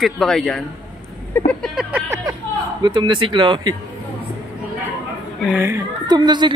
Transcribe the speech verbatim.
Cute ba kayo dyan? Gutom na si Chloe. Gutom na si Chloe.